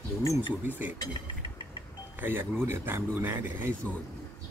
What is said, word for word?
หมูนุ่มสูตรพิเศษเนี่ยใครอยากรู้เดี๋ยวตามดูนะเดี๋ยวให้สูตร